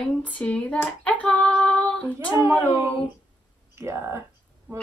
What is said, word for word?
Going to the Ecka tomorrow. Yeah.